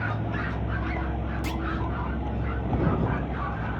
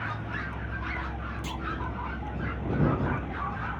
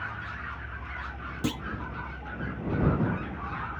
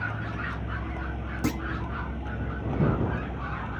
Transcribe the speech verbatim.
(no speech)